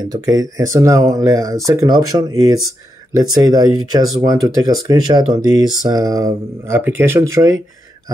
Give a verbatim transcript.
Okay, and so now the second option is, let's say that you just want to take a screenshot on this uh, application tray